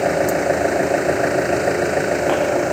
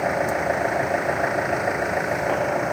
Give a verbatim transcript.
(no speech)